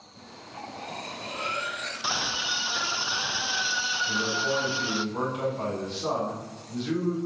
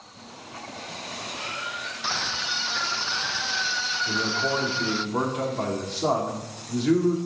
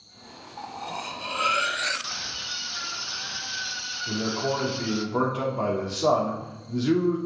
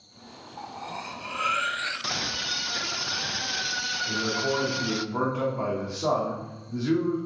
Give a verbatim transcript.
The corn is being burnt up by the sun. The zoo